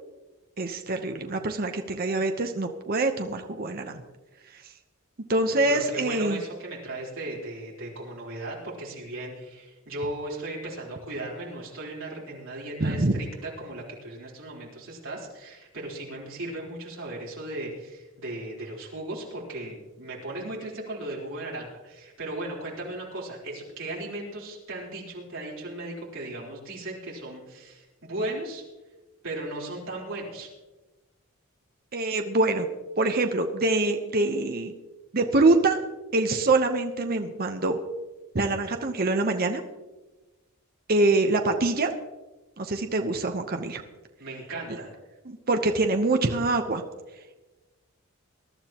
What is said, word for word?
Es terrible. Una persona que tenga diabetes no puede tomar jugo de naranja. Entonces, Pero qué bueno eh, eso que me traes de, de, de como novedad, porque si bien yo estoy empezando a cuidarme, no estoy en una, en una dieta estricta como la que tú en estos momentos estás, pero sí me sirve mucho saber eso de, de, de los jugos, porque me pones muy triste con lo del jugo de naranja. Pero bueno, cuéntame una cosa, eso, ¿qué alimentos te han dicho, te ha dicho el médico que digamos dicen que son buenos, pero no son tan buenos? eh, bueno, por ejemplo, de, de, de fruta, él solamente me mandó la naranja tranquilo en la mañana, eh, la patilla, no sé si te gusta, Juan Camilo, Me encanta. porque tiene mucha agua.